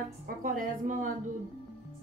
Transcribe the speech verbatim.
a quaresma lá do,